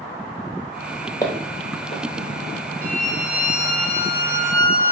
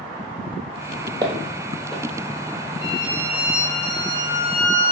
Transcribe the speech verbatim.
(no speech)